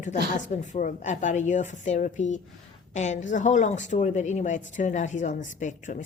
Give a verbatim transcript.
to the husband for about a year for therapy, and it's a whole long story, but anyway, it's turned out he's on the spectrum.